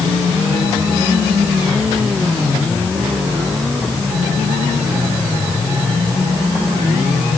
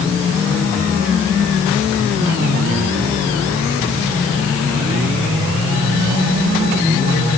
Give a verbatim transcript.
(no speech)